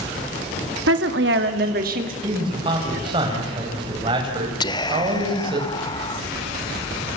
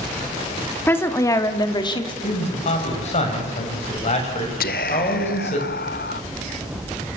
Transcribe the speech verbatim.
Presently, I remember she... Even the thoughts of your son are coming to Latchford. Dad. Always insist.